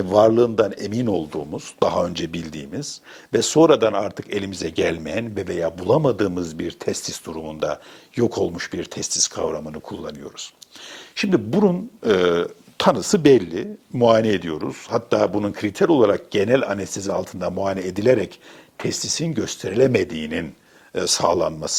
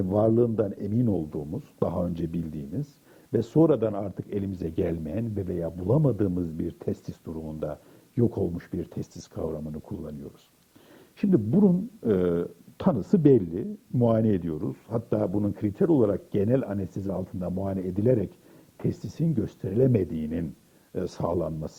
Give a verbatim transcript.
varlığından emin olduğumuz, daha önce bildiğimiz ve sonradan artık elimize gelmeyen ve veya bulamadığımız bir testis durumunda yok olmuş bir testis kavramını kullanıyoruz. Şimdi burun e, tanısı belli, muayene ediyoruz. Hatta bunun kriter olarak genel anestezi altında muayene edilerek testisin gösterilemediğinin e, sağlanması